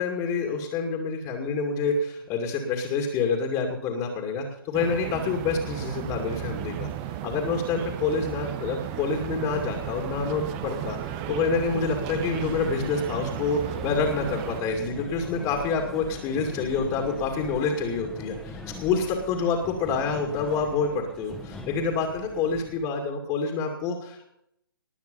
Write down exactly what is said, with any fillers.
Time मेरी उस time जब मेरी फैमिली ने मुझे अ, जैसे प्रेशराइज़ किया गया था कि आपको करना पड़ेगा, तो कहीं न कहीं काफ़ी वो बेस्ट डिसीज़न था मेरी फैमिली का। अगर मैं उस टाइम पे कॉलेज ना अ, कॉलेज में ना जाता और ना मैं पढ़ता, तो कहीं न कहीं मुझे लगता है कि जो मेरा बिज़नेस था उसको मैं रन ना कर पाता ईज़िली, क्योंकि उसमें काफ़ी आपको एक्सपीरियंस चाहिए होता है, आपको काफ़ी नॉलेज चाहिए होती है। स्कूल्स तक तो जो आपको पढ़ाया होता है वो आप वो ही पढ़ते हो। लेकिन जब आते हैं ना कॉलेज की बात, जब कॉलेज में आपको